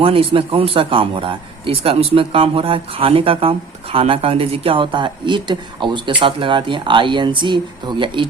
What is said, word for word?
One इसमें कौन सा काम हो रहा है, तो इसका इसमें काम हो रहा है खाने का काम। खाना का अंग्रेजी क्या होता है, ईट, और उसके साथ लगा दिए आई एन जी तो हो गया ईट।